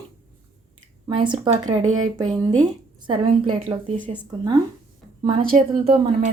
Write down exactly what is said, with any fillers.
Mysore Pak ready అయిపోయింది. Serving ప్లేట్లోకి తీసేసుకుందాం. మన చేతులతో మనమే